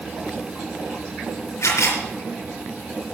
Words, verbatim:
(no speech)